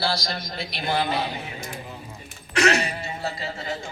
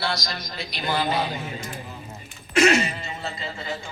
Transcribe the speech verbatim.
आश्रम के इमाम है। जुमला कहता रहता